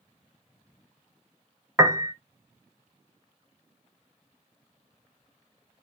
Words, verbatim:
(no speech)